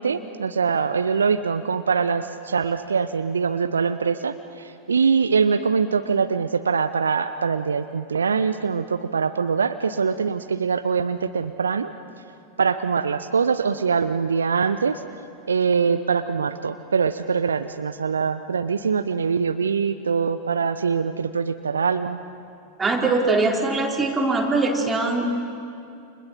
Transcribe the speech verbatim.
O sea, ellos lo habitúan como para las charlas que hacen, digamos, de toda la empresa. Y él me comentó que la tenía separada para, para el día del cumpleaños, que no me preocupara por lugar, que solo teníamos que llegar obviamente temprano para acomodar las cosas, o si algún día antes, eh, para acomodar todo. Pero es súper grande, es una sala grandísima, tiene video beat, todo para si uno quiere proyectar algo. Ah, ¿te gustaría hacerle así como una proyección